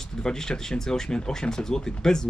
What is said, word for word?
dwadzieścia tysięcy osiemset złotych bez